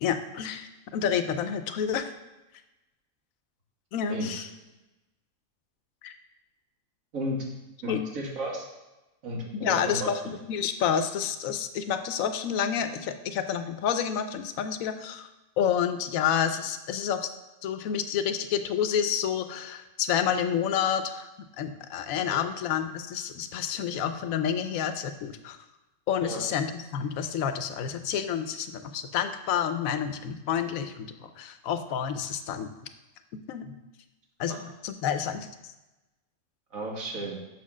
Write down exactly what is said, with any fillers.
Ja, und da reden wir dann halt drüber. Ja. Und macht es dir Spaß? Und ja, das macht mir viel Spaß. Das, das, ich mache das auch schon lange. Ich, ich habe dann auch eine Pause gemacht und jetzt mache ich es wieder. Und ja, es ist, es ist auch so für mich die richtige Dosis, so zweimal im Monat, ein, ein Abend lang. Das, ist, das passt für mich auch von der Menge her sehr gut. Und es ist sehr interessant, was die Leute so alles erzählen und sie sind dann auch so dankbar und meinen, ich bin freundlich und aufbauend ist es dann. Also zum Teil sage ich das. Auch schön.